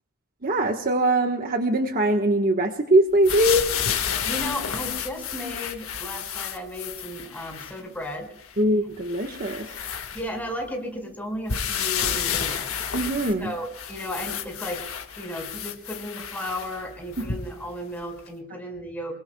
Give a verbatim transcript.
Yeah, so, um, have you been trying any new recipes lately? You know, I just made last night, I made some um, soda bread. Ooh, delicious. Yeah, and I like it because it's only a few ingredients. Mhm. So, you know, and it's like, you know, you just put in the flour and you put in the almond milk and you put in the yolk